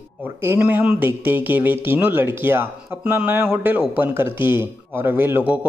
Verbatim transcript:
और एंड में हम देखते हैं कि वे तीनों लड़कियां अपना नया होटल ओपन करती है और वे लोगों को